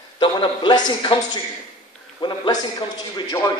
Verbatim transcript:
That when a blessing comes to you, when a blessing comes to you, rejoice.